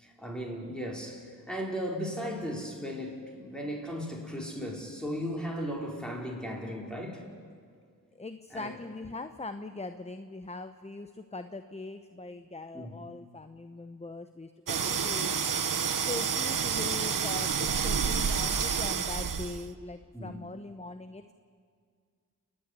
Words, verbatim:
I mean, yes. And uh, beside this, when it when it comes to Christmas, so you have a lot of family gathering, right? Exactly, And we have family gathering. We have we used to cut the cakes by ga- all family members. We used to cut the cake. So please, we will uh, cook something nice on that day, like from early morning. It's